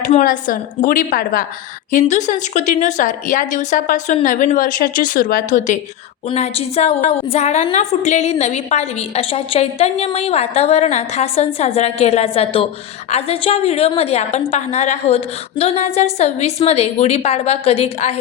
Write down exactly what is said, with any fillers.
आठवण सण गुढीपाडवा. हिंदू संस्कृतीनुसार या दिवसापासून नवीन वर्षाची सुरुवात होते. उन्हाची जाऊ, झाडांना फुटलेली नवी पालवी अशा चैतन्यमयी वातावरणात हा सण साजरा केला जातो. आजच्या व्हिडिओमध्ये आपण पाहणार आहोत दोन हजार सव्वीस मध्ये गुढीपाडवा कधी आहे